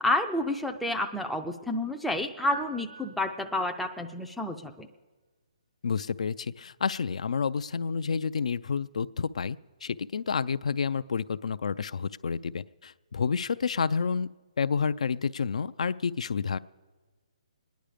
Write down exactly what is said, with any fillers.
আর ভবিষ্যতে আপনার অবস্থান অনুযায়ী আরো নিখুঁত বার্তা পাওয়াটা আপনার জন্য সহজ হবে। বুঝতে পেরেছি। আসলে আমার অবস্থান অনুযায়ী যদি নির্ভুল তথ্য পাই, সেটি কিন্তু আগেভাগে আমার পরিকল্পনা করাটা সহজ করে দিবে। ভবিষ্যতে সাধারণ ব্যবহারকারীদের জন্য আর কি, কি সুবিধা